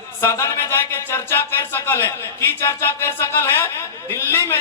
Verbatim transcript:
सदन में जाके चर्चा कर सकल है। की चर्चा कर सकल है? दिल्ली में